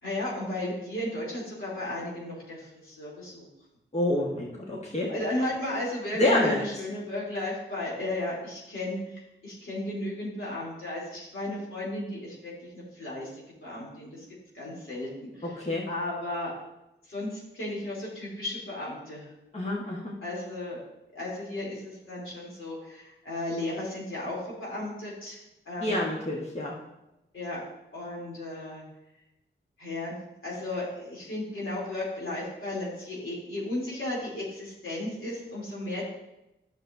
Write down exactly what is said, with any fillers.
Ah ja, wobei hier in Deutschland sogar bei einigen noch der Friseurbesuch. Oh mein Gott, okay. Weil dann hat man also wirklich Sehr eine nice. schöne Work-Life bei ja, ja, ich kenne ich kenne genügend Beamte. Also, ich meine Freundin, die ist wirklich 'ne fleißige Beamtin, das gibt's ganz selten. Okay. Aber sonst kenne ich noch so typische Beamte. Aha, aha. Also also, hier ist es dann schon so äh, Lehrer sind ja auch verbeamtet. Ja, Ähm natürlich, ja. ja, und, äh, ja, also, ich finde genau Work-Life-Balance, je e je unsicherer die Existenz ist, umso mehr